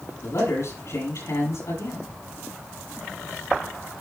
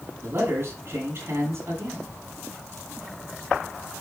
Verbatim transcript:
The letters change hands again.